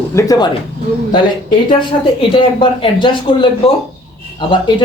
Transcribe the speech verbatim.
লিখতে পারি। তাহলে এইটার সাথে এটা একবার অ্যাডজাস্ট করে লিখবো, আবার এটা